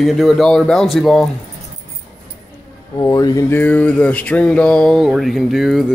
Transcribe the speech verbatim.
You can do a dollar bouncy ball, or you can do the string doll, or you can do the